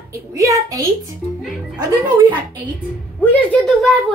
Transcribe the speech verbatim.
We had eight? I didn't know we had eight. We just did the raffle.